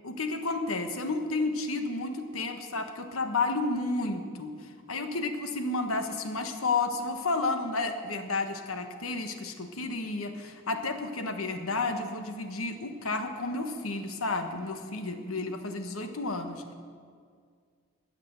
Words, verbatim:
O que que acontece? Eu não tenho tido muito tempo, sabe? Porque eu trabalho muito. Aí eu queria que você me mandasse assim umas fotos, eu vou falando, na verdade, as características que eu queria, até porque, na verdade, eu vou dividir o carro com meu filho, sabe? O meu filho, ele vai fazer dezoito anos.